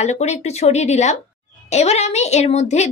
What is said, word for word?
ভালো করে একটু ছড়িয়ে দিলাম। এবার আমি এর মধ্যে